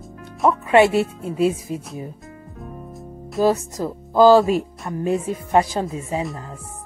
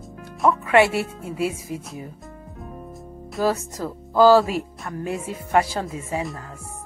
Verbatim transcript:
All credit in this video goes to all the amazing fashion designers